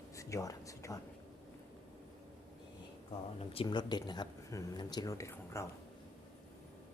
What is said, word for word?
สุดยอดสุดยอดนี่ก็น้ำจิ้มรสเด็ดนะครับน้ำจิ้มรสเด็ดของเรา